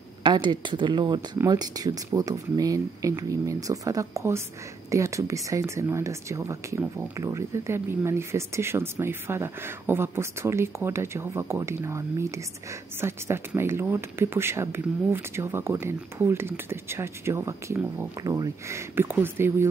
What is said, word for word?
added to the Lord, multitudes both of men and women. So, Father, cause there to be signs and wonders, Jehovah, King of all glory. That there be manifestations, my Father, of apostolic order, Jehovah God, in our midst, such that, my Lord, people shall be moved, Jehovah God, and pulled into the church, Jehovah, King of all glory, because they will